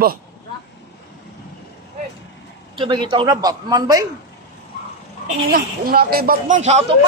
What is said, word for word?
Boh. Sabi kita na Batman ba eh? Kung na kay Batman, sa ato pa.